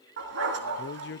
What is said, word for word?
Hold your